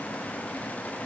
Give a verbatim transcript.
(no speech)